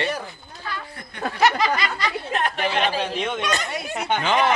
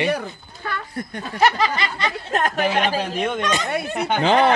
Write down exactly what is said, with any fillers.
Ya me la he aprendido, digo. No.